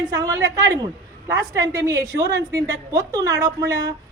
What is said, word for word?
सांगलोलें काड म्हूण last time तेमी एश्योरन्स दीन ताका पोत्तू नाडप म्हळ्यार